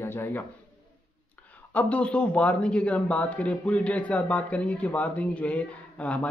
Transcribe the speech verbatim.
किया जाएगा। अब दोस्तों वार्निंग की अगर हम बात करें, पूरी डिटेल के साथ बात करेंगे कि वार्निंग जो है हमारे